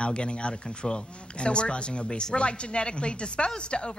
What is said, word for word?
now getting out of control and so is causing obesity. We're like genetically disposed to over